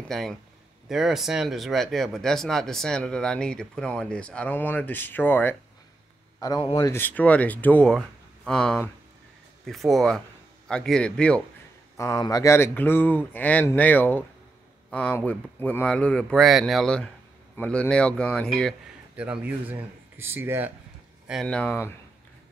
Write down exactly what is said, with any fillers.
thing. There are sanders right there, but that's not the sander that I need to put on this. I don't want to destroy it. I don't want to destroy this door um, before I get it built. Um, I got it glued and nailed um, with, with my little brad nailer, my little nail gun here that I'm using. You can see that. And um,